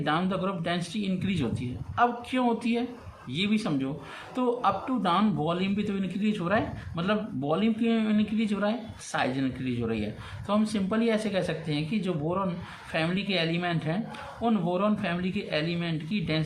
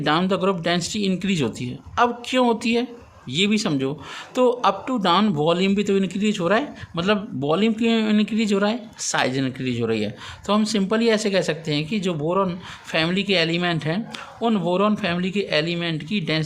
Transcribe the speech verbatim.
Down the group density increase होती है। अब क्यों होती है ये भी समझो। तो अप टू डाउन वॉल्यूम भी तो इंक्रीज हो रहा है, मतलब वॉल्यूम क्यों इंक्रीज हो रहा है, साइज इंक्रीज हो रही है। तो हम सिंपली ऐसे कह सकते हैं कि जो बोरॉन फैमिली के एलिमेंट हैं उन बोरॉन फैमिली के एलिमेंट की डेंसिटी